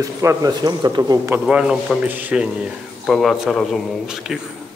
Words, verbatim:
Бесплатная съемка только в подвальном помещении Палаца Разумовских.